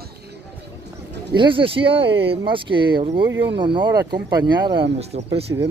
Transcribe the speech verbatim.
Y les decía, eh, más que orgullo, un honor acompañar a nuestro presidente